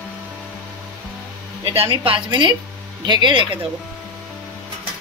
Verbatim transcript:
এটা আমি পাঁচ মিনিট ঢেকে রেখে দেবো।